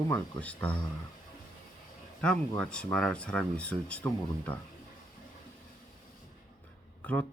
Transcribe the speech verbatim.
할 것이다. 다음과 같이 말할 사람이 있을지도 모른다. 그렇다.